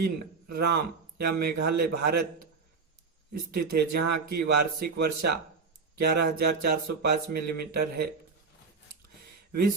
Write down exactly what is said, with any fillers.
चीन, राम या मेघालय भारत स्थित है, जहाँ की वार्षिक वर्षा ग्यारह हजार चार सौ पाँच मिलीमीटर है। विश्व